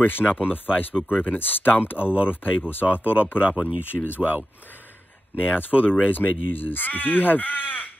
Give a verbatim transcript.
question up on the Facebook group, and it stumped a lot of people. So I thought I'd put up on YouTube as well. Now, it's for the ResMed users. If you have